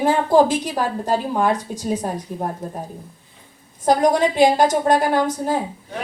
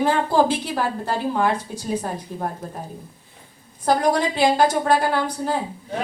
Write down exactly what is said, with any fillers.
मैं आपको अभी की बात बता रही हूँ, मार्च पिछले साल की बात बता रही हूँ। सब लोगों ने प्रियंका चोपड़ा का नाम सुना है?